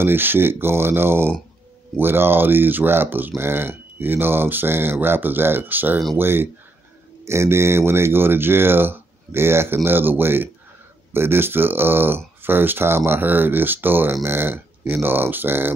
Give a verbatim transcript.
Funny shit going on with all these rappers, man. You know what I'm saying? Rappers act a certain way, and then when they go to jail, they act another way. But this the uh, first time I heard this story, man. You know what I'm saying?